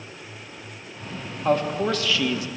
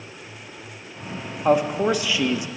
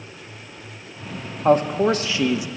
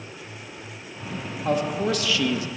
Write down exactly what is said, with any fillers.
Of course she's